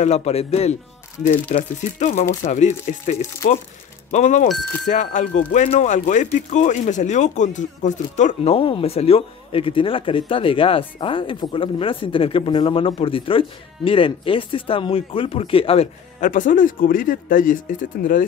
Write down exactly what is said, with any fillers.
en la pared del, del trastecito. Vamos a abrir este spot. Vamos, vamos, que sea algo bueno, algo épico. Y me salió constructor. No, me salió el que tiene la careta de gas. Ah, enfocó la primera sin tener que poner la mano por Detroit. Miren, este está muy cool porque, a ver, al pasado le descubrí detalles. Este tendrá de